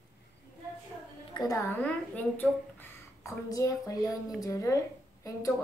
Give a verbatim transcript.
그 다음 왼쪽 검지에 걸려있는 줄을 왼쪽